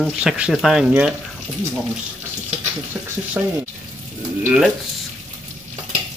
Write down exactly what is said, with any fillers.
Sexy thing, yeah. Oh, I'm sexy, sexy, sexy thing. Let's